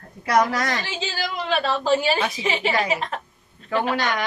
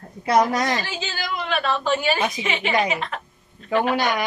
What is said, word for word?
Ikaw na. Si Regina mo matapang yan. Ah, sige, Ilay. Ikaw muna.